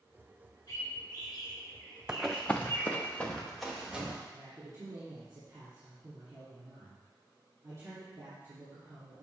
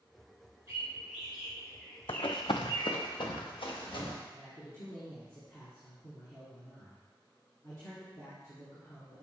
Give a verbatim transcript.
After the two maniacs had passed on whom I held my eye, I turned back to look upon what